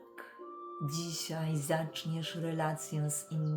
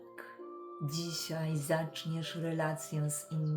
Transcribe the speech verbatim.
Dzisiaj zaczniesz relację z innymi.